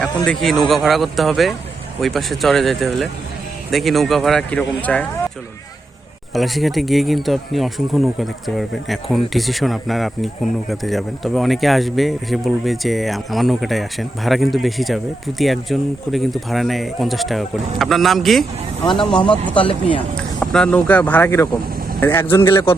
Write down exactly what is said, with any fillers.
এখন দেখি নৌকা ভাড়া করতে হবে ওই পাশে চরে যেতে হলে। দেখি নৌকা ভাড়া কিরকম চায়, চলুন। পলাশীঘাটে গিয়ে কিন্তু আপনি অসংখ্য নৌকা দেখতে পারবেন। এখন ডিসিশন আপনার, আপনি কোন নৌকাতে যাবেন। তবে অনেকে আসবে, এসে বলবে যে আমার নৌকাটাই আসেন। ভাড়া কিন্তু বেশি যাবে, প্রতি একজন করে কিন্তু ভাড়া নেয় পঞ্চাশ টাকা করে। আপনার নাম কি? আমার নাম মোহাম্মদ মুতাল্লিব মিয়া। আপনার নৌকা ভাড়া কিরকম? একজন গেলে কত?